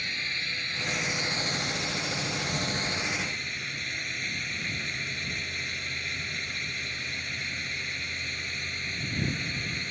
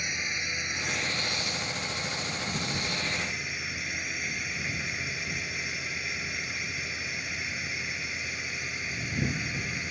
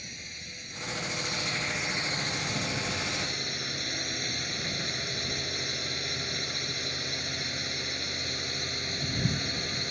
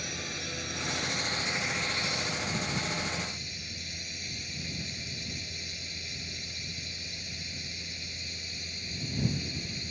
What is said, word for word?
(no speech)